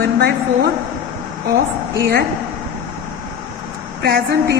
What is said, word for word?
one by four of air present in